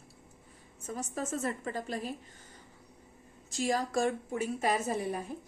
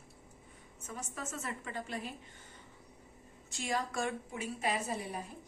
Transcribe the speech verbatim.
समस्त असं झटपट आपलं हे चिया कर्ड पुडिंग तयार झालेलं आहे.